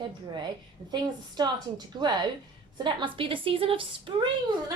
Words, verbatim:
February, and things are starting to grow, so that must be the season of spring.